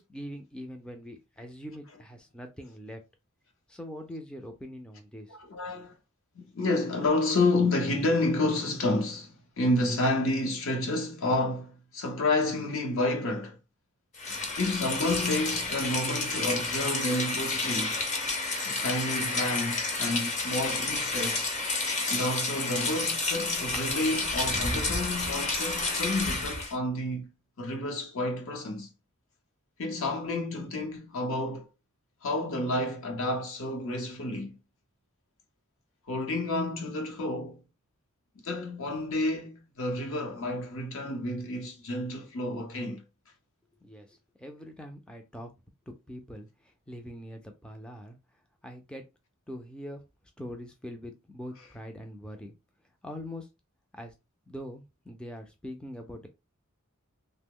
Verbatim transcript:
giving even when we assume it has nothing left. So, what is your opinion on this? Yes, and also the hidden ecosystems in the sandy stretches are surprisingly vibrant. If someone takes a moment to observe them closely, the tiny plants and small insects, and also the birds that rely on underground culture still depend on the river's quiet presence. It's humbling to think about how the life adapts so gracefully, holding on to that hope that one day the river might return with its gentle flow again. Yes, every time I talk to people living near the Palar, I get to hear stories filled with both pride and worry, almost as though they are speaking about